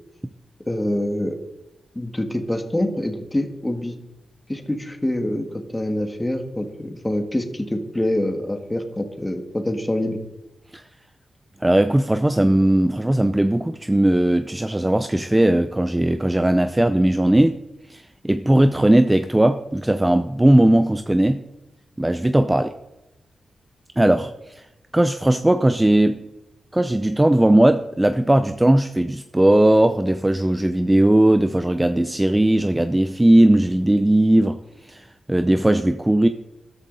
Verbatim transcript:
euh, de tes passe-temps et de tes hobbies. Qu'est-ce que tu fais euh, quand tu as rien à faire, quand, tu- enfin, qu'est-ce qui te plaît euh, à faire quand, euh, quand tu as du temps libre? Alors écoute, franchement, ça me, franchement, ça me plaît beaucoup que tu me, tu cherches à savoir ce que je fais euh, quand j'ai, quand j'ai rien à faire de mes journées. Et pour être honnête avec toi, vu que ça fait un bon moment qu'on se connaît, bah, je vais t'en parler. Alors, quand je, franchement, quand j'ai, quand j'ai du temps devant moi, la plupart du temps, je fais du sport, des fois je joue aux jeux vidéo, des fois je regarde des séries, je regarde des films, je lis des livres, euh, des fois je vais courir.